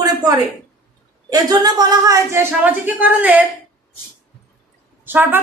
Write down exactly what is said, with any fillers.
করে পড়ে। এজন্য বলা হয় যে সামাজিকীকরণের সর্বা